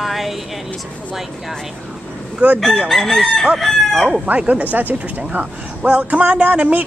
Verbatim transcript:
And he's a polite guy. Good deal. And he's, oh, oh my goodness, that's interesting, huh? Well, come on down and meet